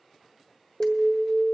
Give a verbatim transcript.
(no speech)